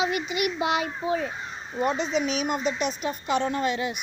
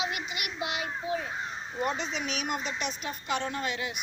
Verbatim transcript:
Savitri Bai Pol. What is the name of the test of coronavirus?